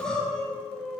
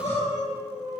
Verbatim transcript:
(no speech)